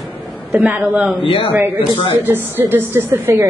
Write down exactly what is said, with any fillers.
the mat alone, yeah, right? Or that's just, right. Just, just, just, just the figure.